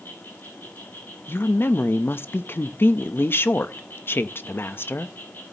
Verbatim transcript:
"Your memory must be conveniently short," chafed the master.